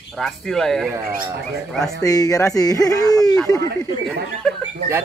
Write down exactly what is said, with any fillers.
Rasti lah ya. Iya. Rasti garasi.